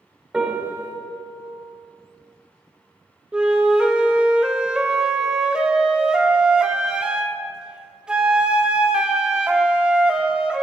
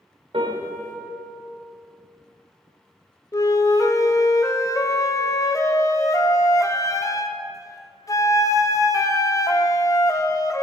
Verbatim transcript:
(no speech)